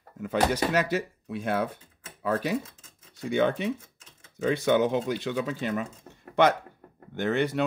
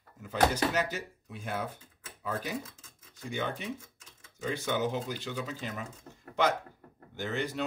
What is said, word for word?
And if I disconnect it, we have arcing. See the arcing? It's very subtle. Hopefully it shows up on camera. But there is no